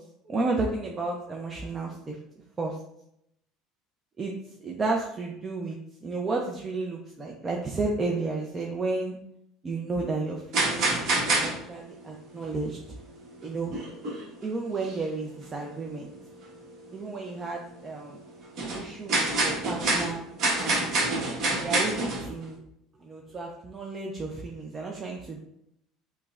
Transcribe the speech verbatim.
when we're talking about emotional safety first, it's it has to do with you know what it really looks like. Like I said earlier, I said when you know that your feelings are actually acknowledged, you know, even when there is disagreement, even when you had um issue with your partner, and they are able to you know to acknowledge your feelings. They're not trying to